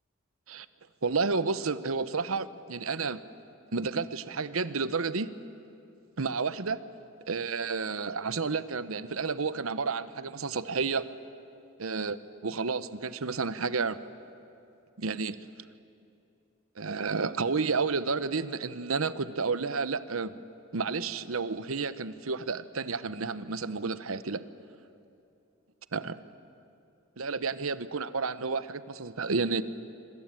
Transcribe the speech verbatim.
والله هو بص، هو بصراحه يعني انا ما دخلتش في حاجه جد للدرجه دي مع واحده. آه عشان اقول لك الكلام ده، يعني في الاغلب هو كان عباره عن حاجه مثلا سطحيه. آه وخلاص، ما كانش في مثلا حاجه يعني آه قويه قوي للدرجه دي ان, إن انا كنت اقول لها لا. آه معلش، لو هي كان في واحده تانية احلى منها مثلا موجوده في حياتي، لا. آه في الاغلب يعني هي بيكون عباره عن ان هو حاجات مثلا سطحية يعني.